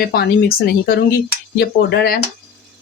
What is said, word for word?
मैं पानी मिक्स नहीं करूँगी। ये पाउडर है,